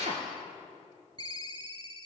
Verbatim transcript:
(no speech)